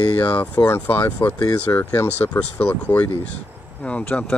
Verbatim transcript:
Uh, four and five foot. These are Chamaecyparis philocoides. You know, jump down.